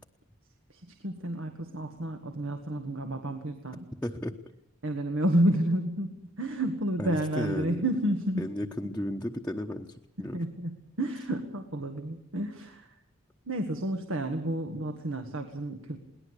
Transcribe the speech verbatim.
Hiç kimsenin ayakkabısının altına adımı yazdırmadım galiba. Ben bu yüzden evlenemiyor olabilirim. Bunu bir Belki de yani değerlendireyim. en yakın düğünde bir dene bence, bilmiyorum. Olabilir. Neyse sonuçta yani bu batı inançlar bizim kült